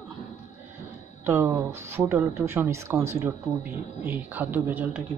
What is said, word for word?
The food alteration is considered to be a খাদ্য ভেজালটাকে